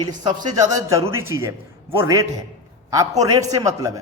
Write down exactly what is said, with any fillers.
सबसे ज्यादा जरूरी चीज है वो रेट है। आपको रेट से मतलब है।